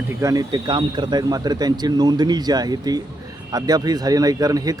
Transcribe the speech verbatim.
ठिकाणी ते काम करत आहेत, मात्र त्यांची नोंदणी जी आहे ती अद्यापही झाली नाही. कारण हे